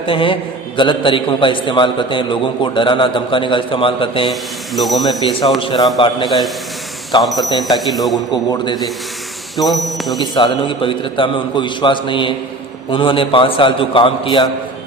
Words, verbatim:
करते हैं, गलत तरीकों का इस्तेमाल करते हैं, लोगों को डराना धमकाने का इस्तेमाल करते हैं, लोगों में पैसा और शराब बांटने का काम करते हैं ताकि लोग उनको वोट दे दें। क्यों? क्योंकि साधनों की पवित्रता में उनको विश्वास नहीं है। उन्होंने पाँच साल जो काम किया